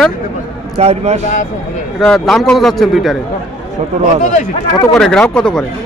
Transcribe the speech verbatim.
চার মাস। এটা দাম কত যাচ্ছেন দুইটারে? সতেরো হাজার। কত করে গ্রাহক কত করে?